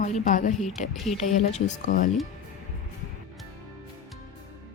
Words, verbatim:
Oil బాగా heat heat అయ్యేలా చూసుకోవాలి.